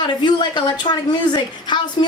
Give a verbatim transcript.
If you like electronic music, house music,